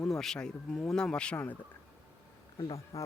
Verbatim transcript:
മൂന്ന് വർഷമായി, ഇത് മൂന്നാം വർഷമാണിത്. കണ്ടോ,